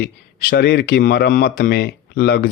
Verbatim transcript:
शरीर की मरम्मत में लग